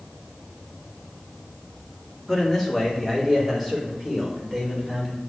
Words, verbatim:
Put in this way, the idea had a certain appeal, and David found